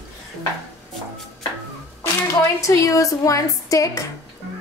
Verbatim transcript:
We are going to use one stick